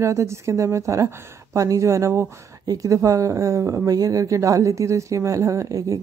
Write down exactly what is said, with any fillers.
रहा था जिसके अंदर मैं सारा पानी जो है ना वो एक ही दफ़ा मैयर करके डाल लेती, तो इसलिए मैं एक एक